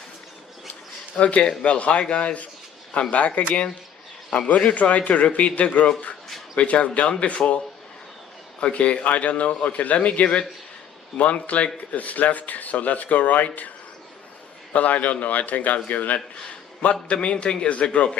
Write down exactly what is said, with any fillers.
Okay, well, hi guys, I'm back again. I'm going to try to repeat the group which I've done before. Okay, I don't know. Okay, let me give it one click. It's left, so let's go right. Well, I don't know. I think I've given it. But the main thing is the grouping.